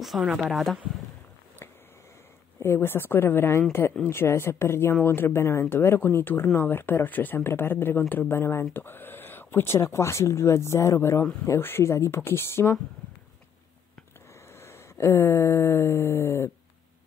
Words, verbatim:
fa una parata. E questa squadra veramente, cioè, se perdiamo contro il Benevento, vero con i turnover, però cioè sempre perdere contro il Benevento. Qui c'era quasi il due a zero, però è uscita di pochissimo. Eh,